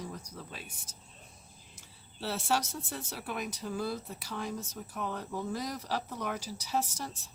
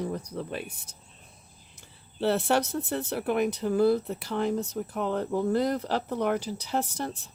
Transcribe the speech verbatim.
with the waste. The substances are going to move, the chyme as we call it, will move up the large intestines,